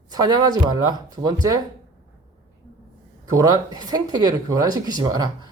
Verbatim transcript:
사냥하지 말라. 두 번째, 교란, 생태계를 교란시키지 마라.